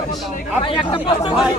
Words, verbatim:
আপনি একটা প্রশ্ন করি